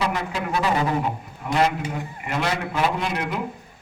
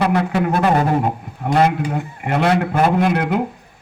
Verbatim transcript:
నక్కని కూడా వదలడం అలాంటి ఎలాంటి ప్రాబ్లం లేదు.